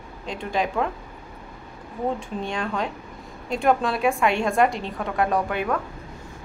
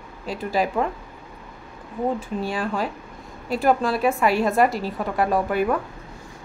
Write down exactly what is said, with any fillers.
এইটো টাইপৰ বহুত ধুনীয়া হয় এইটো আপোনালোকে চাৰি হাজাৰ তিনিশ টকা লব পাৰিব